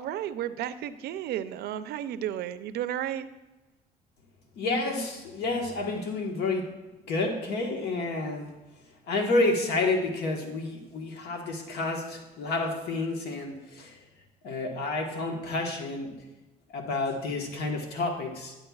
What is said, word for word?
All right, we're back again. Um, how you doing? You doing all right? Yes, yes, I've been doing very good, Kay, and I'm very excited because we we have discussed a lot of things, and uh, I found passion about these kind of topics.